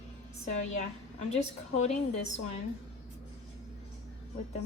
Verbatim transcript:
So yeah, I'm just coating this one with the